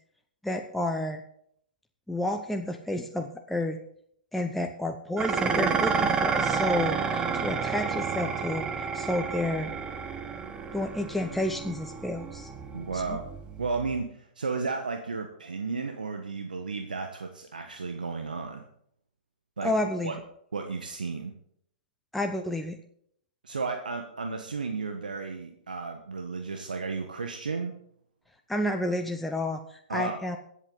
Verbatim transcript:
that are walking the face of the earth and that are poisoned. They're looking for a soul to attach itself to, so they're doing incantations and spells. So Wow. Well, I mean, so is that like your opinion, or do you believe that's what's actually going on? oh, Like I believe what it. what you've seen? I believe it. So I, I'm I'm assuming you're very uh, religious. Like, are you a Christian? I'm not religious at all. I Uh, am.